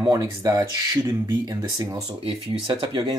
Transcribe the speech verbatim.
harmonics that shouldn't be in the signal. So if you set up your gain